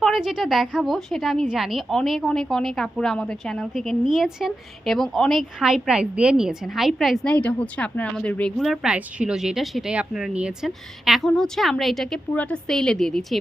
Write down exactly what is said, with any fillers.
পরে যেটা দেখাবো সেটা আমি জানি অনেক অনেক অনেক আপুরা আমাদের চ্যানেল থেকে নিয়েছেন এবং অনেক হাই প্রাইস দিয়ে নিয়েছেন। হাই প্রাইস না, এটা হচ্ছে আপনার আমাদের রেগুলার প্রাইস ছিল যেটা, সেটাই আপনারা নিয়েছেন। এখন হচ্ছে আমরা এটাকে পুরোটা সেলে দিয়ে দিচ্ছি।